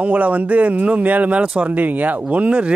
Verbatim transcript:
அவங்கள வந்து இன்னும் மேலே மேலே சுரண்டிவிங்க ஒன்று